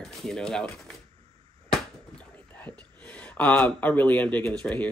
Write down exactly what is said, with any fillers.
You know, that don't need that. Um, I really am digging this right here.